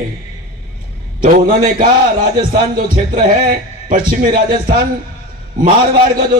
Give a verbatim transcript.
तो उन्होंने कहा राजस्थान जो क्षेत्र है, पश्चिमी राजस्थान, मारवाड़ का जो